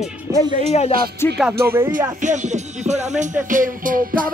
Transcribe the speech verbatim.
Él veía a las chicas, lo veía siempre y solamente se enfocaba